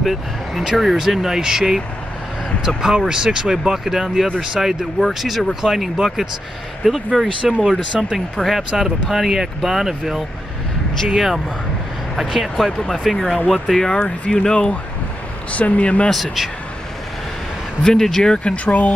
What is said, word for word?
it. The interior is in nice shape. It's a power six-way bucket on the other side that works. These are reclining buckets. They look very similar to something perhaps out of a Pontiac Bonneville G M. I can't quite put my finger on what they are. If you know, send me a message. Vintage air control.